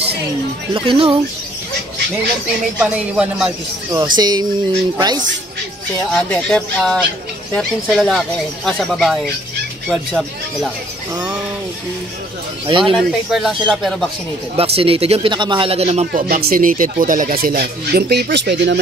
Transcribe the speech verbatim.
Laki no. Male and female pa na iwan na Maltese. Oh, same price? Kaya uh, uh, thirteen sa lalaki, ah sa babae, twelve sa lalaki. Oh, okay. Ayan yung paper lang sila pero vaccinated. Vaccinated. Yung pinakamahalaga naman po, hmm. vaccinated po talaga sila. Hmm. Yung papers pwede naman